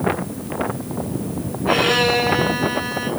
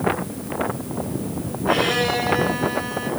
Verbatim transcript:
(no speech)